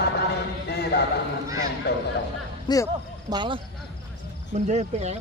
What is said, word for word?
Nè, bà đó mình dây pê